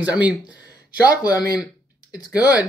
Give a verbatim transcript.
I mean, chocolate, I mean, it's good.